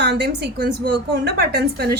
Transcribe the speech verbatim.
കാന്തയും sequence വർക്കും ഉണ്ട്, buttons